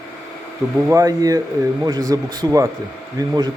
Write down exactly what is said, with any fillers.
то буває, може забуксувати. Він може